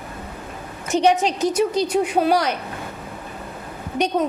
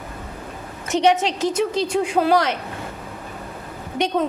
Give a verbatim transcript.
ঠিক আছে, কিছু কিছু সময় দেখুন